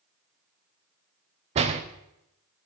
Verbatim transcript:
(no speech)